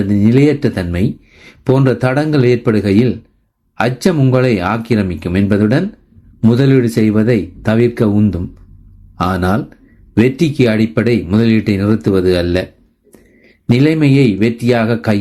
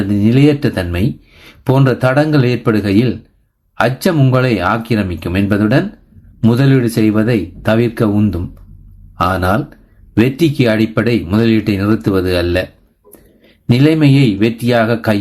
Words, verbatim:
நிலையற்ற தன்மை போன்ற தடங்கள் ஏற்படுகையில் அச்சம் உங்களை ஆக்கிரமிக்கும் என்பதுடன் முதலீடு செய்வதை தவிர்க்க உந்தும். ஆனால் வெற்றிக்கு அடிப்படை முதலீட்டை நிறுத்துவது அல்ல, நிலைமையை வெற்றியாக கை